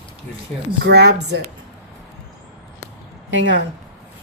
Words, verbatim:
You can't grabs it. Hang on.